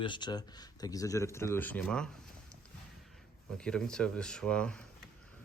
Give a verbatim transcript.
Jeszcze taki zadziorek, którego już nie ma. Kierownica wyszła